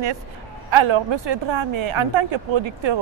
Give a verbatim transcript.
Alors, Monsieur Dramé, en tant que producteur